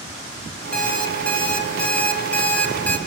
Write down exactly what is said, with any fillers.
(no speech)